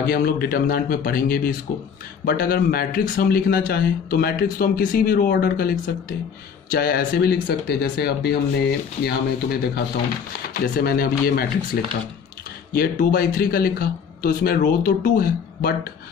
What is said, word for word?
आगे हम लोग डिटर्मिनेंट में पढ़ेंगे भी इसको। बट अगर मैट्रिक्स हम लिखना चाहें तो मैट्रिक्स तो हम किसी भी रो ऑर्डर का लिख सकते हैं, चाहे ऐसे भी लिख सकते हैं जैसे अभी हमने यहाँ मैं तुम्हें दिखाता हूँ। जैसे मैंने अभी ये मैट्रिक्स लिखा, ये टू बाई थ्री का लिखा, तो इसमें रो तो टू है बट